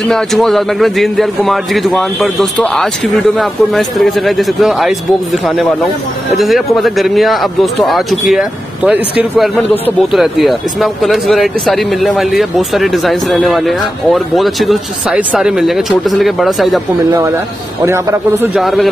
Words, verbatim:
मैं आ चुका हूँ में दीनदयाल कुमार जी की दुकान पर। दोस्तों आज की वीडियो में आपको मैं इस तरीके से देख सकते हो आइस बॉक्स दिखाने वाला हूँ। जैसे आपको पता है गर्मियाँ अब दोस्तों आ चुकी है तो इसकी रिक्वायरमेंट दोस्तों बहुत रहती है। इसमें आपको कलर्स वैरायटी सारी मिलने वाली है, बहुत सारे डिजाइन रहने वाले हैं और बहुत अच्छी दोस्तों साइज सारे मिल जाएंगे, छोटे से लेकर बड़ा साइज आपको मिलने वाला है। और यहाँ पर आपको दोस्तों जार वगैरह